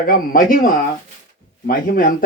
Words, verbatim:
మహిమ మహిమ ఎంత